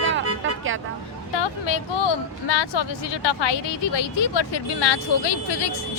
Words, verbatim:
Tough क्या था? Tough मेरे को मैथ्स ऑब्वियसली जो टफ आ ही रही थी वही थी, बट फिर भी मैथ्स हो गई। फिजिक्स